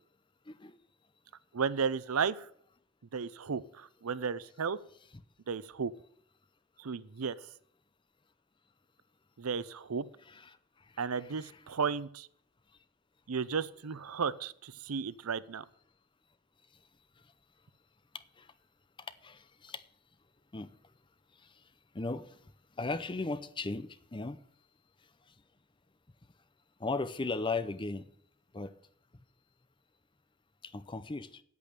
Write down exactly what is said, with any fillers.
When there is life, there is hope. When there is health, there is hope. So, yes, there is hope. And at this point, you're just too hurt to see it right now. Hmm. You know, I actually want to change, you know. I want to feel alive again, but I'm confused.